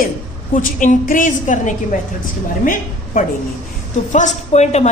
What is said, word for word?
कुछ इंक्रीज करने के मेथड्स के बारे में पढ़ेंगे। तो फर्स्ट पॉइंट हमारा